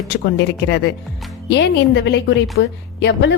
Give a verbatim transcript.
பெற்றுக் கொண்டிருக்கிறது. ஏன் இந்த விலை குறைப்பு? எவ்வளவு